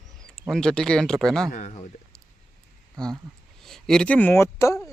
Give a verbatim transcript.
ಒಂದು ಜೊತೆಗೆ ಎಂಟು ರೂಪಾಯಿನಾ? ಹಾಂ ಹೌದು. ಹಾಂ ಈ ರೀತಿ ಮೂವತ್ತ